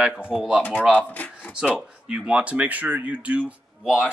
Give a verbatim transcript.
back a whole lot more often. So you want to make sure you do wash